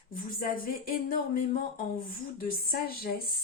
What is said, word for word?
Vous avez énormément en vous de sagesse